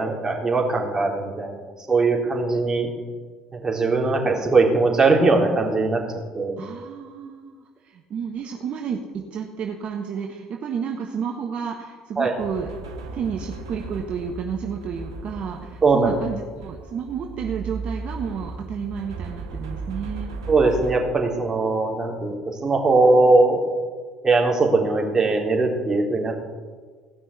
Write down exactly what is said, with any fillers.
なんか違和感があるみたいな、そういう感じに、なんか自分の中ですごい気持ち悪いような感じになっちゃって。ああ、もうね、そこまでいっちゃってる感じで、やっぱりなんかスマホがすはい。ごく手にしっくりくるというか、馴染むというか、そんな感じ、そうなんです。もうスマホ持ってる状態がもう当たり前みたいになってるんですね。そうですね、やっぱりその、なんていうか、スマホを部屋の外に置いて寝るっていう風になっ